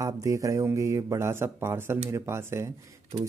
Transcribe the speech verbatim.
आप देख रहे होंगे ये बड़ा सा पार्सल मेरे पास है, तो